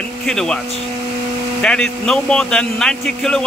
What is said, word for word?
kilowatts. That is no more than ninety kilowatts.